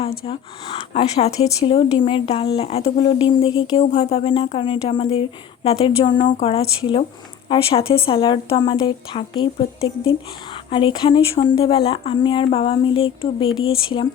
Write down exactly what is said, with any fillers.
ভাজা আর সাথে ছিল ডিমের ডালনা। এতগুলো ডিম দেখে কেউ ভয় পাবে না, কারণ এটা আমাদের রাতের জন্যও করা ছিল। আর সাথে স্যালাড তো আমাদের থাকেই প্রত্যেক দিন। আর এখানে সন্ধেবেলা আমি আর বাবা মিলে একটু বেরিয়েছিলাম।